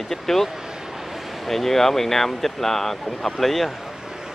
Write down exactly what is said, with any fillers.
Chích trước thì như ở miền Nam chích là cũng hợp lý.